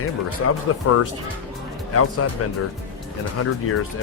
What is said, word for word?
hamburger. So I was the first outside vendor in one hundred years to